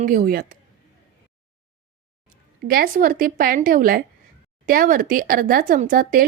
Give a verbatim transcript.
घेऊयात. गॅसवरती पॅन ठेवलाय, त्यावरती अर्धा चमचा तेल